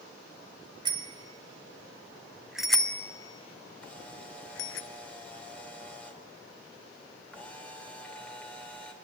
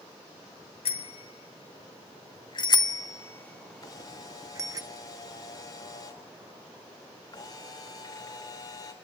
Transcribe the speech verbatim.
(no speech)